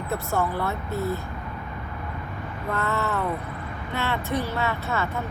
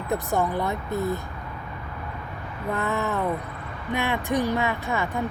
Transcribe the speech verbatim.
เกือบสองร้อยปีว้าวน่าทึ่งมากค่ะท่าน